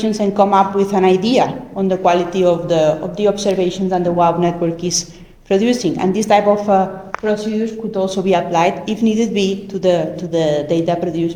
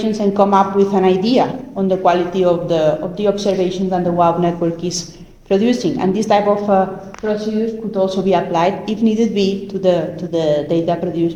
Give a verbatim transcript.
and come up with an idea on the quality of the of the observations that the WOW network is producing. And this type of uh, procedures could also be applied, if needed be, to the to the data produced